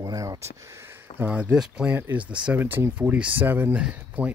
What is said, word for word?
one out. Uh, this plant is the seventeen forty-seven point